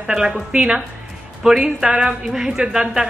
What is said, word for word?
hacer la cocina por Instagram y me ha hecho tanta